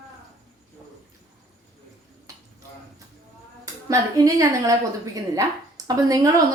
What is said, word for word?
മതി. ഇനി ഞാൻ നിങ്ങളെ കൊതിപ്പിക്കുന്നില്ല. അപ്പം നിങ്ങളൊന്ന്